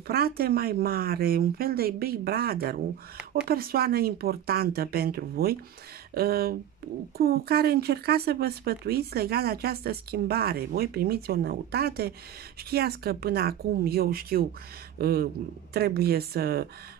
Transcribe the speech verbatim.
frate mai mare, un fel de big brother, o, o persoană importantă pentru voi, cu care încercați să vă sfătuiți legat de această schimbare. Voi primiți o noutate, știați că până acum, eu știu, trebuie să